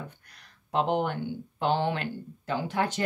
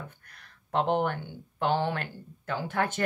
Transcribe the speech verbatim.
bubble and foam and don't touch it.